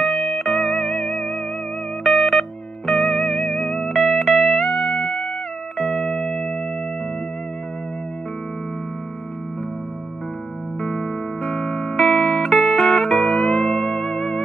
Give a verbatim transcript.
(no speech)